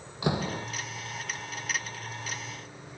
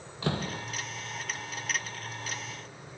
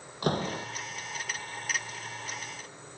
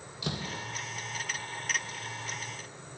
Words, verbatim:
(no speech)